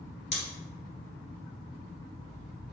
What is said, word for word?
(no speech)